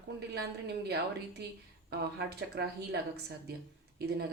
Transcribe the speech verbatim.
ಹಾಕ್ಕೊಂಡಿಲ್ಲ ಅಂದರೆ ನಿಮ್ಗೆ ಯಾವ ರೀತಿ ಹಾರ್ಟ್ ಚಕ್ರ ಹೀಲ್ ಆಗೋಕ್ಕೆ ಸಾಧ್ಯ? ಇದನ್ನು